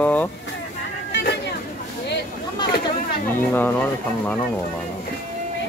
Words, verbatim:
이만 원, 삼만 원, 오만 원.